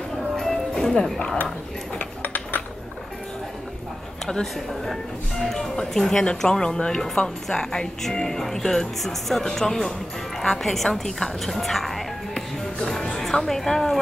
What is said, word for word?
真的很麻辣。好，这是我今天的妆容呢，有放在 I G 一个紫色的妆容，搭配香缇卡的唇彩，超美的。